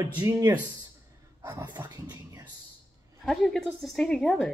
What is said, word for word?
a genius. I'm a fucking genius. How did you get those to stay together?